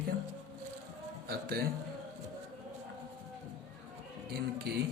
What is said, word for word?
até inkey